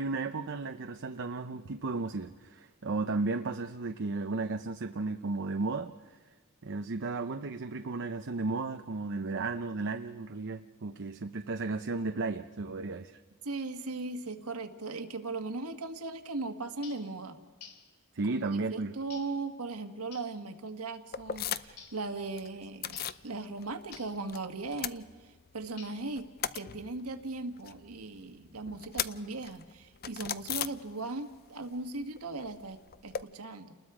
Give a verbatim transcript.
Hay una época en la que resalta más un tipo de música. O también pasa eso de que una canción se pone como de moda. Eh, no sé si te has dado cuenta que siempre hay como una canción de moda, como del verano, del año, en realidad. Como que siempre está esa canción de playa, se podría decir. Sí, sí, sí, es correcto. Y que por lo menos hay canciones que no pasan de moda. Sí, Como también, dices porque tú, por ejemplo, la de Michael Jackson, la de las románticas de Juan Gabriel, personajes que tienen ya tiempo y las músicas son viejas. Y son músicas que tú vas a algún sitio y todavía la estás escuchando.